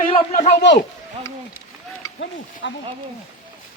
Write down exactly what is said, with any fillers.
Hilap na kau bau. Abu. Abu. Abu.